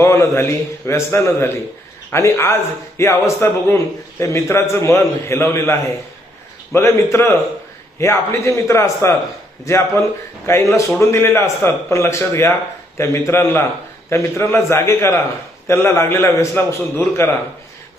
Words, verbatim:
न झाली, व्यसनानं झाली आणि आज ही अवस्था बघून त्या मित्राचं मन हेलावलेलं आहे. बघा मित्र हे आपले जे मित्र असतात, जे आपण काहींना सोडून दिलेले असतात, पण लक्षात घ्या त्या मित्रांना त्या मित्रांना जागे करा, त्यांना लागलेल्या व्यसनापासून दूर करा.